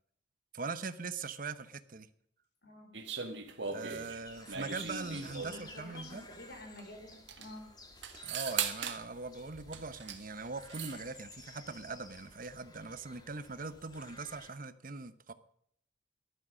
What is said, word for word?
فانا شايف لسه شويه في الحته دي. اه eight seventy twelve آه، gauge في مجال بقى magazine الهندسه below. والكلام من ده. بعيدة عن مجالك. اه اه يعني انا ب- بقول لك برضه عشان يعني هو في كل المجالات، يعني في حتى في الادب، يعني في اي حد، انا بس بنتكلم في مجال الطب والهندسه عشان احنا الاثنين